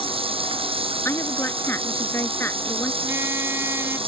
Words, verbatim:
I have a black cat that is very fat, but what